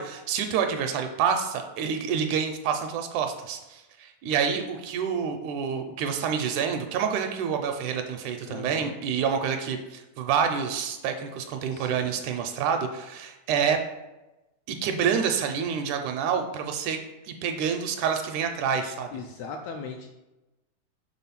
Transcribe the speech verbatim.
se o teu adversário passa, ele, ele ganha espaço nas tuas costas. E aí, o que, o, o, o que você está me dizendo, que é uma coisa que o Abel Ferreira tem feito também, e é uma coisa que vários técnicos contemporâneos têm mostrado, é ir quebrando essa linha em diagonal para você ir pegando os caras que vêm atrás, sabe? Exatamente.